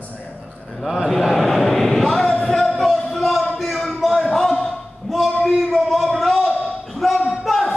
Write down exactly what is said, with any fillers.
saya berkenan. Ayatnya Islam di ulmai hak, murni wa mu'minat, lantas